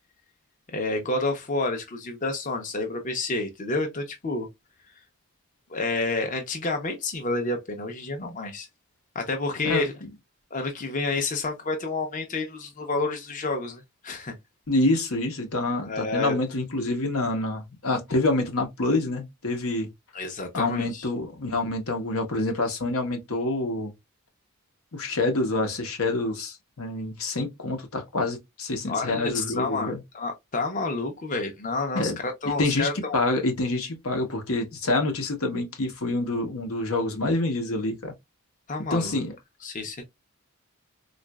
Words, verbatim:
É, God of War, exclusivo da Sony, saiu pra P C, entendeu? Então, tipo, é, antigamente sim valeria a pena, hoje em dia não mais. Até porque É, ano que vem aí você sabe que vai ter um aumento aí nos, nos valores dos jogos, né? isso, isso. E tá, tá tendo É, aumento, inclusive, na, na... Ah, teve aumento na Plus, né? Teve exatamente. aumento, em aumento em alguns jogos. Por exemplo, a Sony aumentou o Shadows, eu acho que Shadows é, em cem conto, tá quase seiscentos Olha reais o só, jogo, mano. velho. Tá, tá maluco, velho. Não, não, os É, caras e tão. tem Os gente caras que tão. paga, e tem gente que paga, porque sai a notícia também que foi um, do, um dos jogos mais vendidos ali, cara. Tá Então, maluco. assim, Sim, sim.